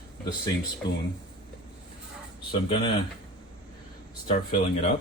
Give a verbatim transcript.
the same spoon. So I'm gonna start filling it up.